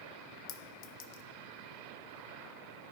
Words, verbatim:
(no speech)